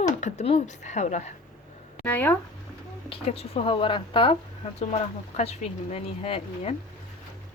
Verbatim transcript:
ونقدموه بالصحه والراحه. هنايا كي كتشوفوها هو راه طاب، هانتوما راه مبقاش فيه الماء نهائيا،